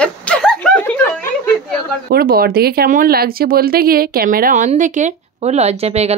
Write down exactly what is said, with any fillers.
ওর বর দেখে কেমন লাগছে বলতে গিয়ে ক্যামেরা অন দেখে ও লজ্জা পেয়ে গেল।